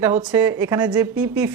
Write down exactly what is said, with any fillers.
এটা হচ্ছে এখানে যে পিপি